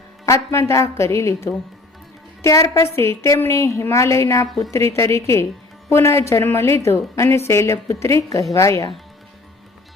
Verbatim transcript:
આત્મદાહ કરી લીધો. ત્યાર પછી તેમણે હિમાલયના પુત્રી તરીકે પુનર્જન્મ લીધો અને શૈલપુત્રી કહેવાયા.